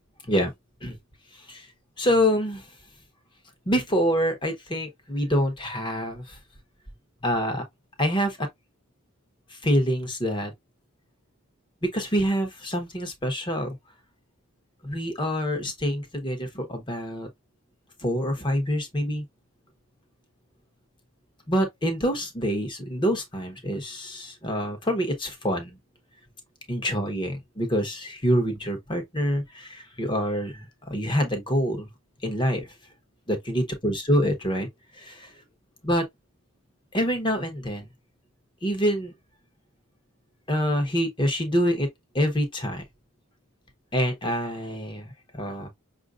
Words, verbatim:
Yeah. So before, I think we don't have uh I have a feelings that because we have something special, we are staying together for about four or five years maybe. But in those days, in those times is uh for me it's fun, enjoying because you're with your partner, you are uh, you had a goal in life that you need to pursue it, right? But every now and then, even uh he uh, she doing it every time, and I uh